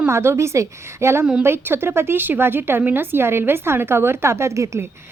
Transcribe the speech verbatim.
माधव भिसे याला मुंबईत छत्रपती शिवाजी टर्मिनस या रेल्वे स्थानकावर ताब्यात घेतले.